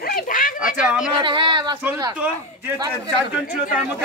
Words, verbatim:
আচ্ছা আমরা চরিত্র যে চারজন ছিল তার মধ্যে